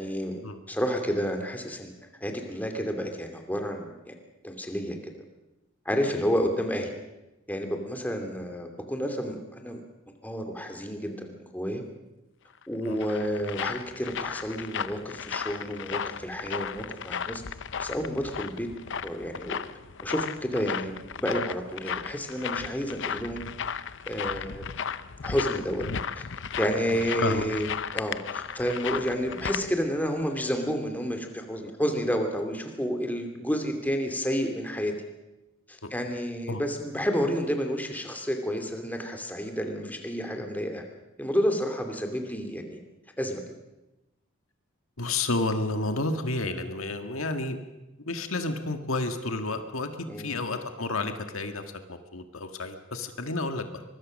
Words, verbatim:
يعني إمم. بصراحة كده أنا حاسس إن حياتي كلّها كده بقت يعني عبارة عن يعني تمثيلية كده، عارف اللي هو قدّام أهلي، يعني بابقى مثلًا باكون مثلًا أنا منهار وحزين جدًا من جوّايا، إمم. و وحاجات كتيرة بتحصل لي ومواقف في الشغل ومواقف في الحياة ومواقف مع الناس، بس أول ما بادخل البيت ويعني باشوفهم كده يعني باقلب على طول، يعني باحس إن أنا مش عايز أنقل لهم آآ حزني دوّة. فاهمك. يعني آه، فالم يعني باحس كده إن أنا هُم مش ذنبهم إن هُم يشوفوا حزن حزني دوّة أو يشوفوا الجزء التاني السيء من حياتي، إمم. يعني إمم. بس باحب أورّيهم دايمًا وِش الشخصية الكويسة الناجحة السعيدة اللي ما فيش أي حاجة مضايقاها، الموضوع ده الصراحة بيسبب لي يعني أزمة كده. بُص، هو الموضوع ده طبيعي، لإن م يعني مش لازم تكون كويس طول الوقت، وأكيد في إمم. أوقات هتمُر عليك هتلاقي نَفْسك مبسوط أو سعيد، بس خلّيني أقول لك بقى